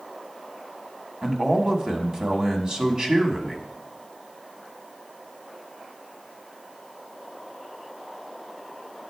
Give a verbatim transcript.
And all of them fell in so cheerily.